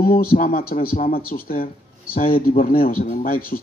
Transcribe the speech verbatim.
Selamat sampai selamat suster. Saya di Borneo sedang baik suster.